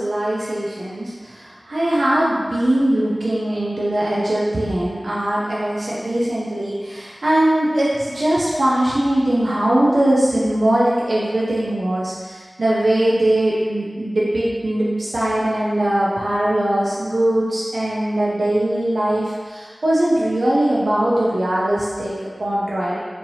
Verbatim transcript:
civilizations, I have been looking into the Egyptian art rec- recently, and it's just fascinating how the symbolic everything was. The way they mm, depict Nipside and uh, parlors, goods, and the daily life wasn't really about a realistic portrait.